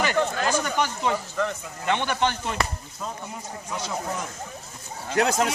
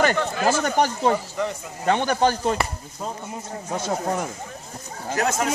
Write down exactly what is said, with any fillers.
Dá-me o depósito hoje. Dá-me o depósito hoje. Só chamando. Chega essa